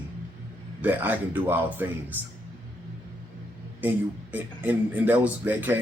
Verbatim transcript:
that I can do all things. And you, and, and that was, that came